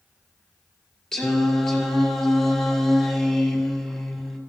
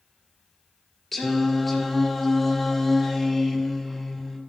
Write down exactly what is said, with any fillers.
Time.